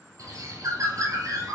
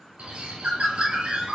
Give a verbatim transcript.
(no speech)